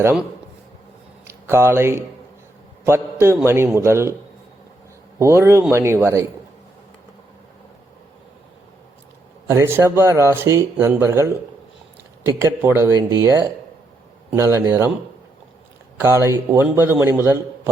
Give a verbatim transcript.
நேரம் காலை பத்து மணி முதல் ஒரு மணி வரை. ரிஷப ராசி நண்பர்கள் டிக்கெட் போட வேண்டிய நல்ல நேரம் காலை ஒன்பது மணி முதல்